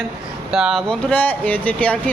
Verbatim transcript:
তা বন্ধুরা এই যে ট্যাঙ্কটি